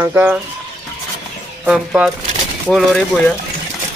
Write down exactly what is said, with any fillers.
angka empat puluh ribu ya.